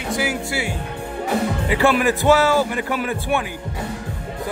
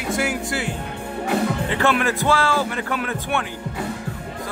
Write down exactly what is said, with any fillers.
eighteen T. They come in a twelve and they come in a twenty.